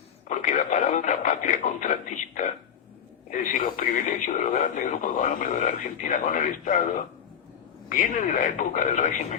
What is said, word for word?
porque la palabra patria contratista, es decir, los privilegios de los grandes grupos económicos de la Argentina con el Estado, viene de la época del régimen